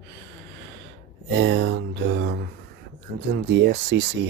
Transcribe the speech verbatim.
and um, and then the S C C